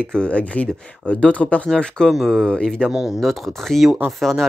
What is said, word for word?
avec euh, Hagrid, euh, d'autres personnages comme euh, évidemment notre trio infernal